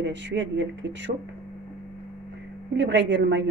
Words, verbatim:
شويه ديال الكيتشوب. اللي بغى يدير المايونيز